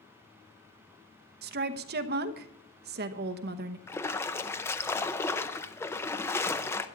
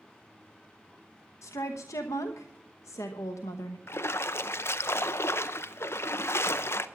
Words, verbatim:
"Striped Chipmunk," said Old Mother